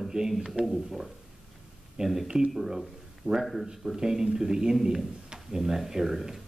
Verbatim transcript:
James Oglethorpe, and the keeper of records pertaining to the Indians in that area.